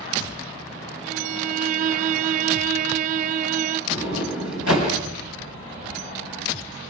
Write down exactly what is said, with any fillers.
(no speech)